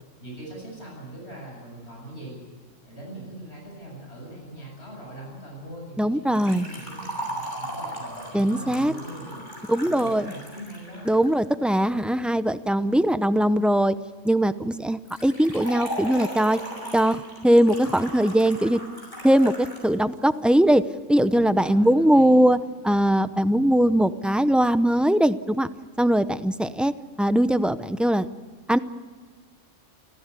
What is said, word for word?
Nhiều khi sắp xếp xong mình cứ ra là mình còn cái gì, đến những cái tương lai tiếp theo mình nói: "Ừ, đây nhà có rồi là hổng cần mua", nhiều khi Đúng mình rồi. mình cũng thấy là nó nó rất là Chính xác. nó vui. Đúng Ừm, rồi. cái này cũng hay đó. Đúng rồi, tức là á hả, hai vợ chồng biết là đồng lòng rồi, nhưng mà cũng sẽ hỏi ý kiến của nhau, kiểu như là, cho cho thêm một cái khoảng thời gian, kiểu như, thêm một cái sự đóng góp ý đi. Ví dụ như là bạn Rồi, muốn ô kê. mua, ờ, bạn muốn mua một cái loa mới đi, đúng hông? Xong rồi bạn sẽ, à, đưa cho vợ bạn kêu là: "Anh"